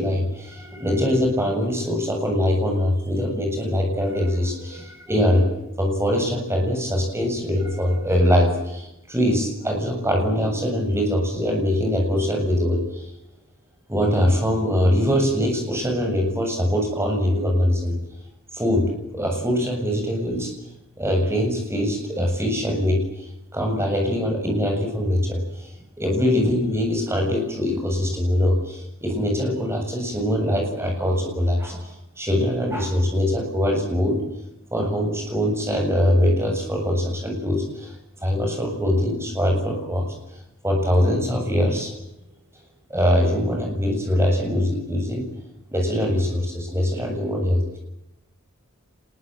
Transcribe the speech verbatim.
life. Nature is the primary source of our life on earth. Without nature, life cannot exist. Air from forest and planets sustains rainfall, uh, life. Trees absorb carbon dioxide and release oxygen, making the atmosphere breathable. Water from uh, rivers, lakes, ocean, and rainfall supports all living organisms. Food, uh, fruits and vegetables, uh, grains, fish, uh, fish, and meat come directly or indirectly from nature. Every living being is connected through ecosystem. You know, if nature collapses, human life can also collapse. Shelter and resource. Nature provides wood for homes, stones and uh, metals for construction tools, fibers for clothing, soil for crops. For thousands of years, uh, human have built civilization using, using natural resources, natural human health.